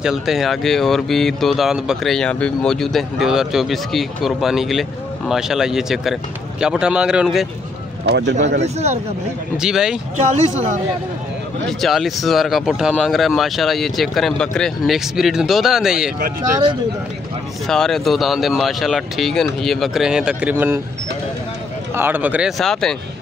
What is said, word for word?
चलते हैं आगे। और भी दो दांत बकरे यहाँ पे मौजूद हैं दो हज़ार चौबीस की कुर्बानी के लिए माशाल्लाह। ये चेक करें क्या पुठा मांग रहे हैं उनके? जी भाई चालीस हज़ार जी चालीस हज़ार का पुठा मांग रहा है माशाल्लाह। ये चेक करें बकरे मिक्स ब्रीड दो दांत है, ये सारे दो दांत है माशाल्लाह। ठीक है, ये बकरे हैं तकरीबन आठ बकरे हैं, सात हैं।